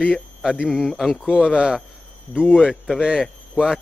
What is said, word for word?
ad ancora due, tre, quattro